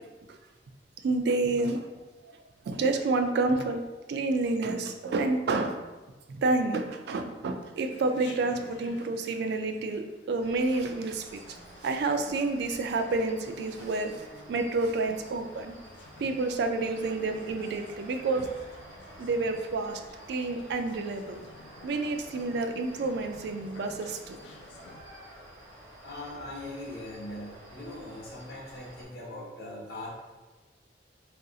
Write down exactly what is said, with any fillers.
They just want comfort, cleanliness, and time. If public transport improves even a little, uh, many will switch. I have seen this happen in cities where metro trains opened. People started using them immediately because they were fast, clean, and reliable. We need similar improvements in buses too. Uh, I agree, and uh, you know, uh, sometimes I think about the car